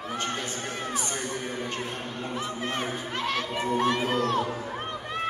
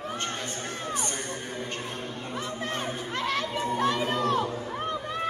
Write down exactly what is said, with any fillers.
I want you guys to get from the circle, I want you to have a wonderful night before we go.